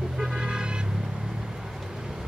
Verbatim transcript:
(no speech)